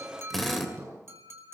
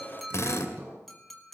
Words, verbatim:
(no speech)